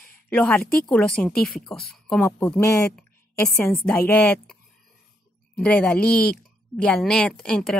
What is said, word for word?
Los artículos científicos como PubMed, Science Direct, Redalyc, Dialnet, entre